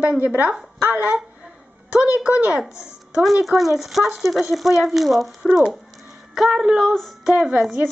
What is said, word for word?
będzie braw, ale to nie koniec. To nie koniec. Patrzcie, co się pojawiło. Fru. Carlos Tevez jest